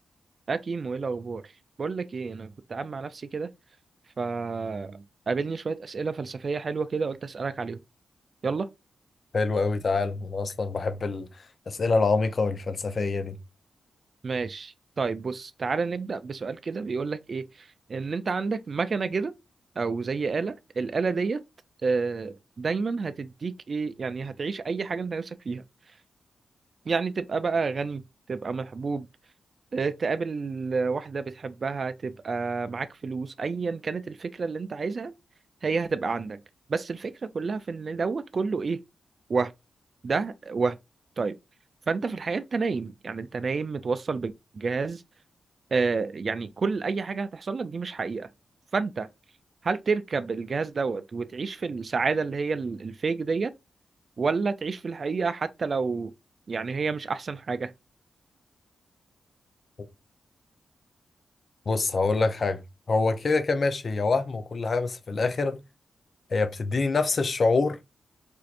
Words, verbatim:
اه كيمو، ايه الاخبار؟ بقول لك ايه، انا كنت قاعد مع نفسي كده، فقابلني شويه اسئله فلسفيه حلوه كده، قلت اسالك عليهم. يلا. حلو قوي، تعال. انا اصلا بحب الاسئله العميقه والفلسفيه دي. ماشي طيب، بص تعالى نبدا بسؤال كده بيقول لك ايه. ان انت عندك مكنه كده، او زي آلة، الآلة ديت آه، دايما هتديك ايه، يعني هتعيش اي حاجه انت نفسك فيها. يعني تبقى بقى غني، تبقى محبوب، آه، تقابل واحدة بتحبها، تبقى معاك فلوس، أيا كانت الفكرة اللي أنت عايزها هي هتبقى عندك. بس الفكرة كلها في إن دوت كله إيه؟ وهم. ده وهم. طيب، فأنت في الحياة أنت نايم، يعني أنت نايم متوصل بالجهاز. آه يعني كل أي حاجة هتحصل لك دي مش حقيقة. فأنت هل تركب الجهاز دوت وتعيش في السعادة اللي هي ال- الفيك ديت، ولا تعيش في الحقيقة حتى لو يعني هي مش أحسن حاجة؟ بص، هقول لك حاجه. هو كده كده ماشي، هي وهم وكل حاجه، بس في الاخر هي بتديني نفس الشعور